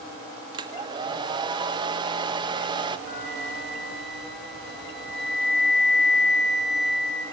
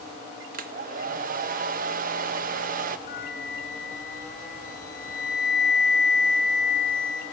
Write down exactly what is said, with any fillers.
(no speech)